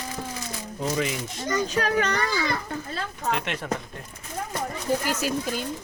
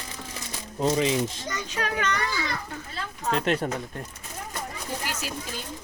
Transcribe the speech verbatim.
Orange. Sarap. Alam ko. Tete, sandali, te. Cookies and cream.